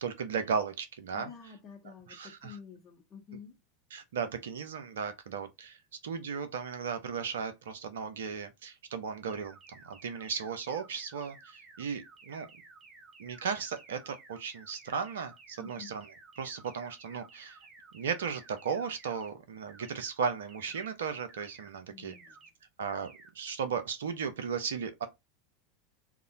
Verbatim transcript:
только для галочки, да? Да, да-да, вот токенизм. Мгм. Да, токенизм, да, когда вот студию там иногда приглашают просто одного гея, чтобы он говорил там от имени всего сообщества. И, ну, мне кажется, это очень странно, с одной Мгм. стороны, просто потому что, ну, нет уже такого, что именно гетеросексуальные мужчины тоже, то есть именно такие, М. а, чтобы студию пригласили